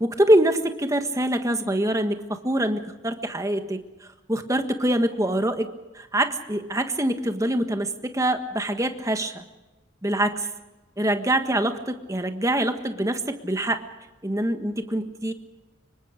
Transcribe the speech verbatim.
واكتبي لنفسِك كده رسالة كده صغيّرة إنِّك فخورة إنِّك اخترتِ حياتِك، واخترتِ قيمِك وآرائِك، عكس عكس إنِّك تفضلي متمسكة بحاجات هشة، بالعكس رجّعتِ علاقتِك يعني رجّعي علاقتِك بنفسِك بالحق، إن أن أنتِ كنتِ